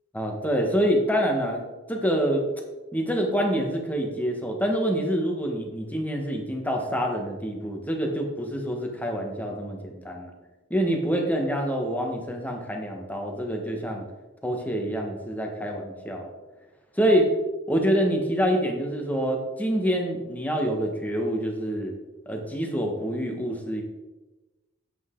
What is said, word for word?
啊，对，所以当然了，这个你这个观点是可以接受，但是问题是，如果你你今天是已经到杀人的地步，这个就不是说是开玩笑这么简单了，因为你不会跟人家说我往你身上砍两刀，这个就像偷窃一样是在开玩笑。所以我觉得你提到一点，就是说今天你要有个觉悟，就是呃己所不欲，勿施